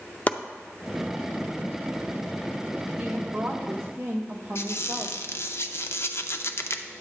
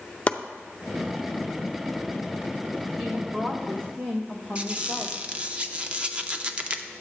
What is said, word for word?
You have brought this sin upon yourself.